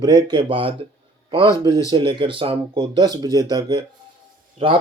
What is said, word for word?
break के बाद पाँच बजे से लेकर शाम को दस बजे तक रात